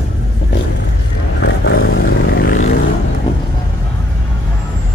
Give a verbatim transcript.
(no speech)